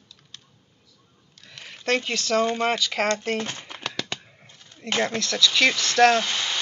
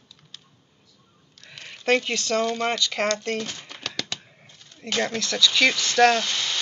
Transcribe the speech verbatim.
Thank you so much, Kathy. You got me such cute stuff.